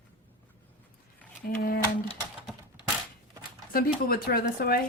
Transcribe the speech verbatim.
And some people would throw this away.